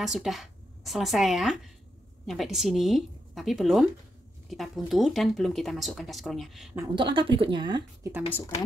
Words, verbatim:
Sudah selesai ya, sampai di sini, tapi belum kita buntu dan belum kita masukkan daskrolnya. Nah, untuk langkah berikutnya kita masukkan